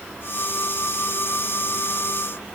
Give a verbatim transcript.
(no speech)